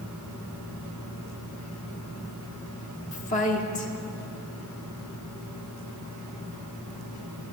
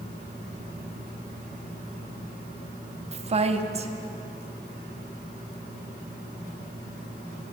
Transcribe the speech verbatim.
fight,